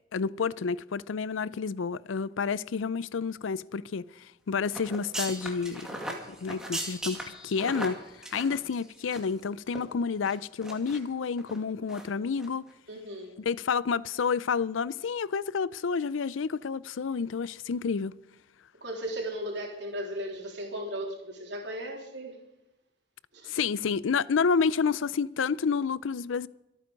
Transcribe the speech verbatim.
no Porto, né, que o Porto também é menor que Lisboa, uh, parece que realmente todo mundo se conhece, porque embora seja uma cidade, né, que não seja tão pequena, ainda assim é pequena, então tu tem uma comunidade que um amigo é em comum com outro amigo, uhum. Daí tu fala com uma pessoa e fala o nome, sim, eu conheço aquela pessoa, já viajei com aquela pessoa, então eu acho isso incrível. Quando você chega num lugar que tem brasileiros, você encontra outros que você já conhece? Sim, sim. No- normalmente eu não sou assim tanto no lucro dos brasileiros,